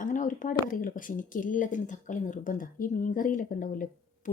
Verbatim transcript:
അങ്ങനെ ഒരുപാട് കറികൾ. പക്ഷേ എനിക്ക് എല്ലാത്തിനും തക്കാളി നിർബന്ധമാണ്. ഈ മീൻ കറിയിലൊക്കെ ഉണ്ടാവില്ലേ